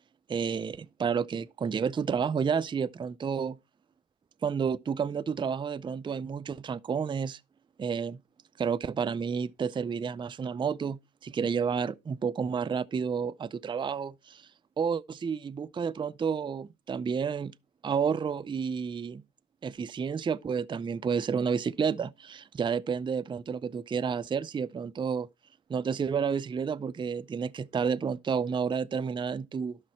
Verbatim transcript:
eh, para lo que conlleve tu trabajo ya, si de pronto cuando tú caminas a tu trabajo de pronto hay muchos trancones, eh, creo que para mí te serviría más una moto si quieres llevar un poco más rápido a tu trabajo, o si buscas de pronto también ahorro y eficiencia, pues también puede ser una bicicleta. Ya depende de pronto de lo que tú quieras hacer. Si de pronto no te sirve la bicicleta porque tienes que estar de pronto a una hora determinada en tu